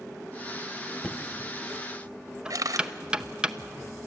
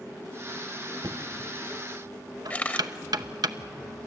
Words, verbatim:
(no speech)